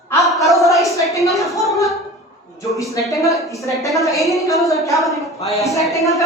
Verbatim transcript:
आप करो जरा इस रेक्टेंगल का फॉर्मूला, जो इस रेक्टेंगल इस रेक्टेंगल का एरिया निकालो जरा, क्या बनेगा इस रेक्टेंगल का